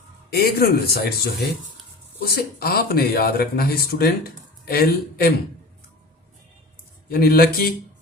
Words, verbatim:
एक granular sites जो है उसे आपने याद रखना है स्टूडेंट एल एम, यानी लकी